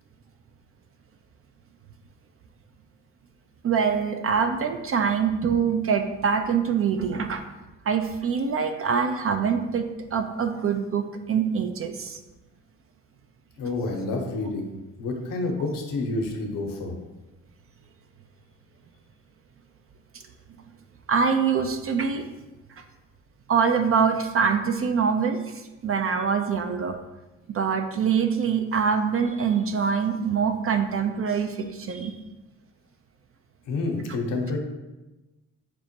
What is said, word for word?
Well, I've been trying to get back into reading. I feel like I haven't picked up a good book in ages. Oh, I love reading. What kind of books do you usually go for? I used to be all about fantasy novels when I was younger, but lately I've been enjoying more contemporary fiction. Hmm, contemporary